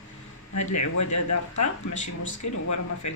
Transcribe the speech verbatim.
هاد العواد هذا رقاق ماشي مشكل، هو راه ما فيه